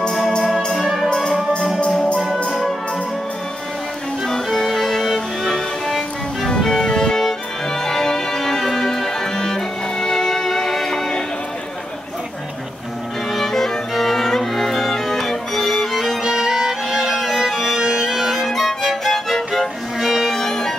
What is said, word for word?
(no speech)